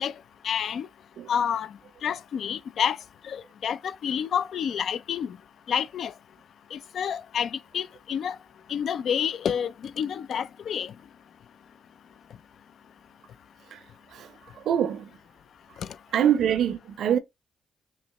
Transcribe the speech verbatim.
like and uh, trust me, that's the- that's the feeling of lighting lightness. It's uh, addictive in a in the way uh, in the best way. Oh, I'm ready. I will